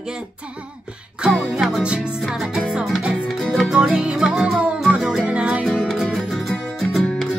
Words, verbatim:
今夜も小さな エスオーエス どこにも戻れない